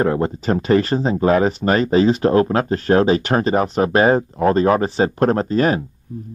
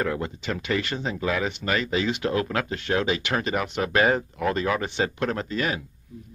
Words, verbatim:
with the Temptations and Gladys Knight. They used to open up the show. They turned it out so bad, all the artists said, put them at the end. Mm-hmm.